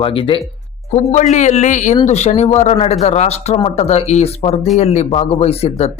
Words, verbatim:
ವಾಗಿದೆ. ಹುಬ್ಬಳ್ಳಿಯಲ್ಲಿ ಇಂದು ಶನಿವಾರ ನಡೆದ ರಾಷ್ಟ್ರಮಟ್ಟದ ಈ ಸ್ಪರ್ಧೆಯಲ್ಲಿ ಭಾಗವಹಿಸಿದ್ದ